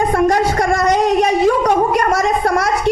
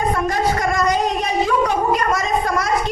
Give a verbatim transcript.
संघर्ष कर रहा है, या यूं कहूं कि हमारे समाज की